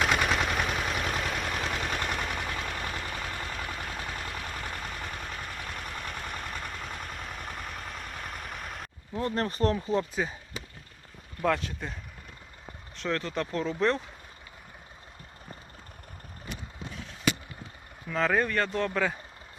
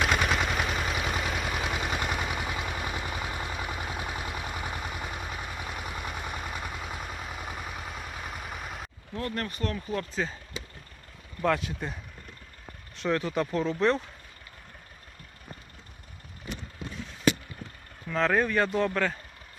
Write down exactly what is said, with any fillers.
Ну, одним словом, хлопці, бачите, що я тут порубив. Нарив я добре.